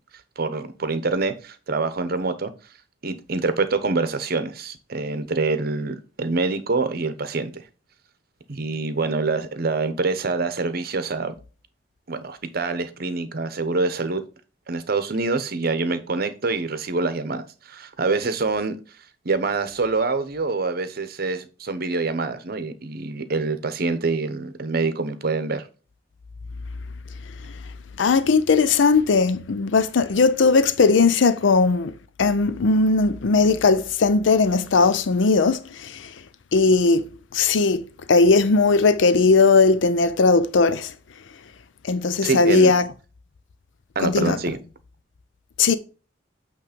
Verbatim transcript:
por, por internet, trabajo en remoto, y interpreto conversaciones eh, entre el, el médico y el paciente. Y bueno, la, la empresa da servicios a bueno, hospitales, clínicas, seguro de salud en Estados Unidos y ya yo me conecto y recibo las llamadas. A veces son llamadas solo audio o a veces es, son videollamadas, ¿no? Y, y el paciente y el, el médico me pueden ver. Ah, qué interesante. Bast- yo tuve experiencia con um, un medical center en Estados Unidos y sí, ahí es muy requerido el tener traductores. Entonces sí, había... El... Ah, no, perdón, sigue. Sí.